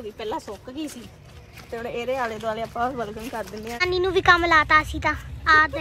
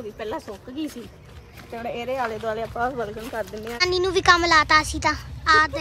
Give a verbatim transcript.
ਗਈ ਪਹਿਲਾਂ ਸੁੱਕ ਗਈ ਸੀ ਤੇ ਹੁਣ ਇਹਦੇ ਆਲੇ ਦੁਆਲੇ ਆਪਾਂ ਵਲਗਮ ਕਰ ਦਿੰਦੇ ਆ। ਨਾਨੀ ਨੂੰ ਵੀ ਕੰਮ ਲਾਤਾ ਸੀ ਤਾਂ ਆ